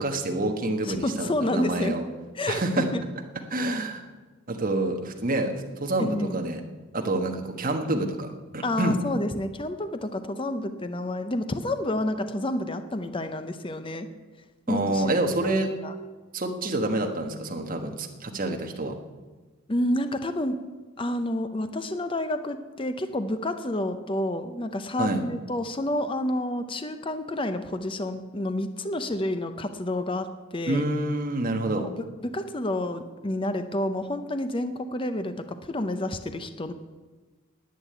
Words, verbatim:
かしてウォーキング部にしたのか、名前を。あと、普通ね、登山部とかで、あとなんかこう、キャンプ部とか。ああ、そうですね。キャンプ部とか登山部って名前。でも登山部はなんか登山部であったみたいなんですよね。もっとああ、え、でもそシンプルれ、な。そっちじゃダメだったんですか、その多分つ立ち上げた人は。うん、なんか多分、あの、私の大学って結構部活動と、なんかサーはい。クルと、その、あの、中間くらいのポジションのみっつの種類の活動があっうーて、ん、なるほもう部、ど。部活動になると、もう本当に全国レベルとかプロ目指してる人